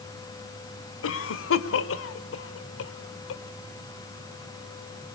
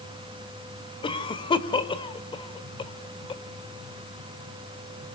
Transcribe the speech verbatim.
(no speech)